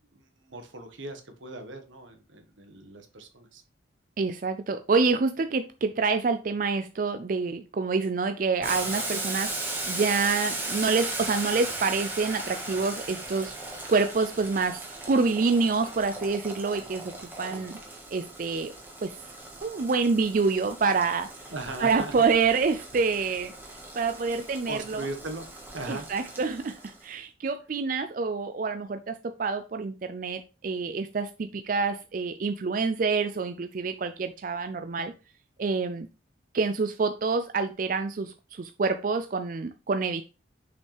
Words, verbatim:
morfologías que puede haber, ¿no? En, en, en las personas. Exacto. Oye, justo que que traes al tema esto de, como dices, ¿no? De que a unas personas ya no les, o sea, no les parecen atractivos estos cuerpos, pues, más curvilíneos, por así decirlo, y que se ocupan, este, pues, un buen billullo para para Ajá. poder, este, para poder tenerlo. Construírtelo. Ajá. Exacto. ¿Qué opinas? O, o a lo mejor te has topado por internet eh, estas típicas eh, influencers o inclusive cualquier chava normal em, que en sus fotos alteran sus, sus cuerpos con, con edit.